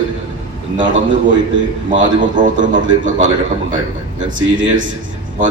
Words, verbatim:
നടന്നു പോയിട്ട് മാധ്യമ പ്രവർത്തനം നടത്തിയിട്ടുള്ള കാലഘട്ടം ഉണ്ടായിരുന്നു. ഞാൻ സീനിയേഴ്സ്